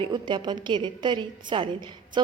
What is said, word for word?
उद्यापन केले तरी चालेल.